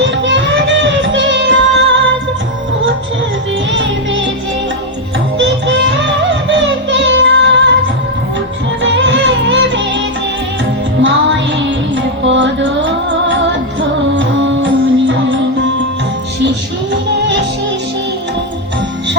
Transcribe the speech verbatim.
শিশিরে শিশিরে